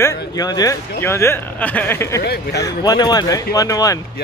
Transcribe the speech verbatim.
You want to do it? You want to do it? All right, we have it recorded. One to one, right? One to one. Yeah.